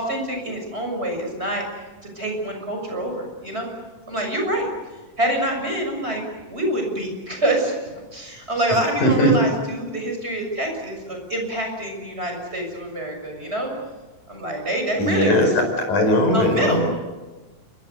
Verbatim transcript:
authentic in its own way. It's not to take one culture over, you know? I'm like, you're right. Had it not been, I'm like, we wouldn't be, because I'm like, a lot of people don't realize, too, the history of Texas of impacting the United States of America, you know? I'm like, hey, that really is. Yeah, I know. Um,